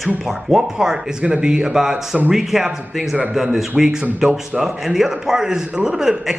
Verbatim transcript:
two part. One part is gonna be about some recaps of things that I've done this week, some dope stuff. And the other part is a little bit of